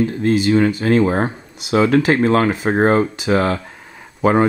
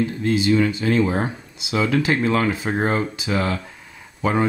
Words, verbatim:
these units anywhere. So it didn't take me long to figure out uh, what I